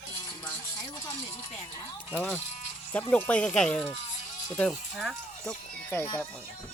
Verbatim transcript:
ใช้ความเหม็นที่แปลงนะแล้วจับยกไปไกลๆเออไปเติมฮะยกไกลครับ